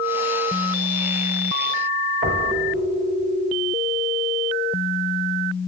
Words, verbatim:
(no speech)